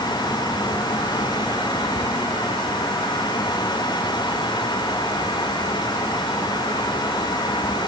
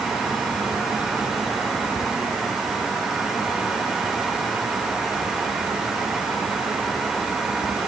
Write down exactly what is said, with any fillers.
(no speech)